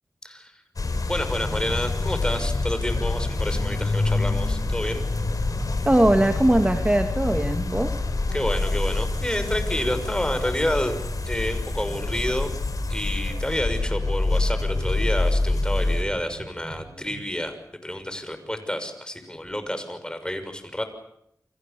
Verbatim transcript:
Buenas, buenas, Mariana. ¿Cómo estás? Tanto tiempo, hace un par de semanitas que no charlamos. ¿Todo bien? Hola, ¿cómo andas, Ger? ¿Todo bien? ¿Vos? Qué bueno, qué bueno. Bien, tranquilo. Estaba en realidad eh, un poco aburrido y te había dicho por WhatsApp el otro día si te gustaba la idea de hacer una trivia de preguntas y respuestas, así como locas, como para reírnos un rato.